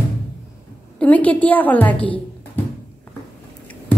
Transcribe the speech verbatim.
তুমি কেতিয়া কলা কি